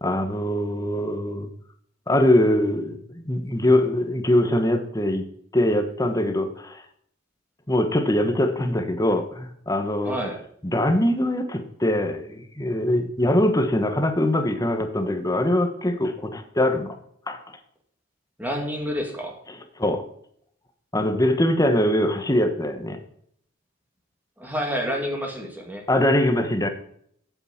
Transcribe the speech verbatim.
あの、ある業業者のやつで行ってやったんだけど、もうちょっとやめちゃったんだけど、あの、はい。ランニングのやつって、えーやろうとしてなかなかうまくいかなかったんだけど、あれは結構コツってあるの？ランニングですか？そう。あの、ベルトみたいな上を走るやつだよね。はいはい、ランニングマシンですよね。あ、ランニングマシンだ。